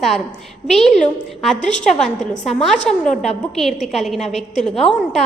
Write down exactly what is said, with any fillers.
వీళ్ళు అదృష్టవంతులు, సమాజంలో డబ్బు కీర్తి కలిగిన వ్యక్తులుగా ఉంటారు.